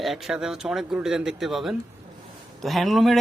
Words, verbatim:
একসাথে হচ্ছে অনেকগুলো ডিজাইন দেখতে পাবেন। তো হ্যান্ডলুমের